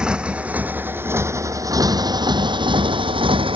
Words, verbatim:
(no speech)